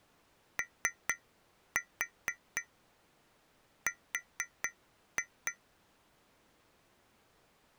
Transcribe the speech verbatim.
(no speech)